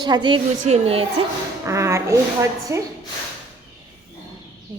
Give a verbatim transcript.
সাজিয়ে গুছিয়ে নিয়েছে। আর এই হচ্ছে